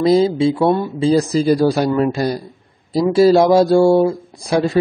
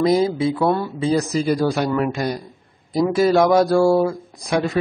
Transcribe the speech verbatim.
में B com B S C के जो असाइनमेंट हैं, इनके अलावा जो सर्टिफिकेट